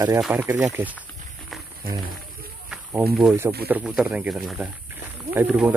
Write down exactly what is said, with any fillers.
area parkirnya guys. Nah, Ombo bisa puter-puter nih ternyata. Tapi berhubung